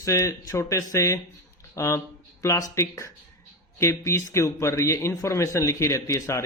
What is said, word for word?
से छोटे से प्लास्टिक के पीस के ऊपर ये इंफॉर्मेशन लिखी रहती है सारी।